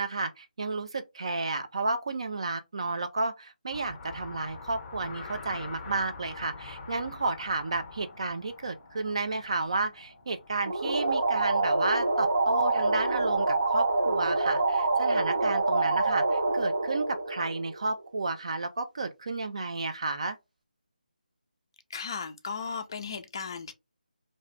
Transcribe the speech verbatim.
อะค่ะยังรู้สึกแคร์อะเพราะว่าคุณยังรักเนาะแล้วก็ไม่อยากจะทำร้ายครอบครัวอันนี้เข้าใจมากๆเลยค่ะงั้นขอถามแบบเหตุการณ์ที่เกิดขึ้นได้ไหมคะว่าเหตุการณ์ที่มีการแบบว่าตอบโต้ทางด้านอารมณ์กับครอบครัวอะค่ะสถานการณ์ตรงนั้นน่ะค่ะเกิดขึ้นกับใครในครอบครัวคะแล้วก็เกิดขึ้นยังไงอะคะค่ะก็เป็นเหตุการณ์